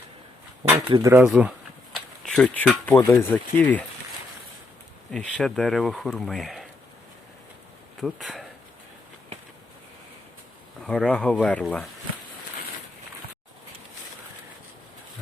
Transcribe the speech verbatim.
От відразу чуть-чуть подай за ківі і ще дерево хурми. Тут гора Говерла.